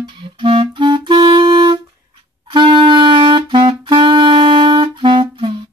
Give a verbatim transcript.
(no speech)